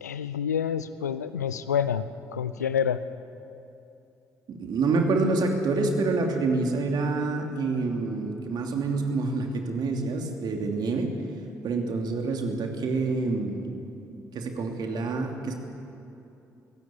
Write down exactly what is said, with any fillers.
El día después de- me suena. ¿Con quién era? No me acuerdo los actores, pero la premisa era em, que más o menos como la que tú me decías, de, de nieve, pero entonces resulta que, em, que se congela, que